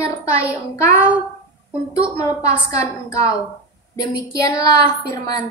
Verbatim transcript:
menyertai engkau untuk melepaskan engkau. Demikianlah firman